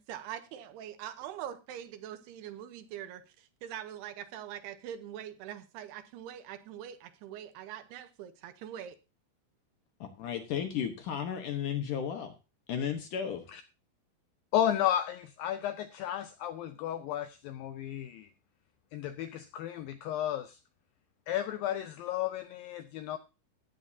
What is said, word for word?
So I can't wait. I almost paid to go see it in the movie theater because I was like, I felt like I couldn't wait. But I was like, I can wait. I can wait. I can wait. I got Netflix. I can wait. All right. Thank you. Connor and then Joelle. And then Stove. Oh, no. If I got the chance, I will go watch the movie in the big screen because everybody's loving it, you know.